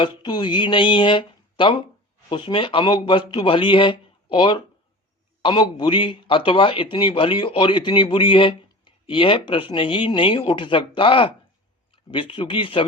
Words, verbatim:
वस्तु ही नहीं है तब उसमें अमुक वस्तु भली है और अमुक बुरी अथवा इतनी भली और इतनी बुरी है, यह प्रश्न ही नहीं उठ सकता। विश्व की सभी